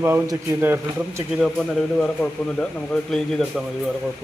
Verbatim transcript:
ഭാഗം ചെക്ക് ചെയ്ത് air ഫിൽറ്ററും check ചെയ്തപ്പോൾ നിലവിൽ വേറെ കുഴപ്പമൊന്നുമില്ല. നമുക്ക് ക്ലീൻ ചെയ്തെടുത്താൽ മതി, വേറെ കുഴപ്പമില്ല.